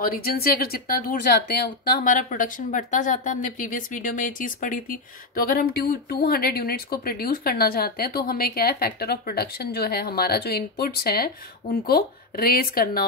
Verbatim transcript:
Origin से अगर जितना दूर जाते हैं उतना हमारा प्रोडक्शन बढ़ता जाता है। हमने प्रीवियस वीडियो में ये चीज़ पढ़ी थी। तो अगर हम टू टू हंड्रेड यूनिट्स को प्रोड्यूस करना चाहते हैं तो हमें क्या है, फैक्टर ऑफ प्रोडक्शन जो है, हमारा जो इनपुट्स हैं उनको रेज करना